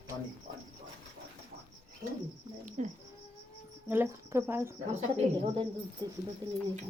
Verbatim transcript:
पानी पानी पानी पानी ले के पास हम सब ले दो दिन दो दिन नहीं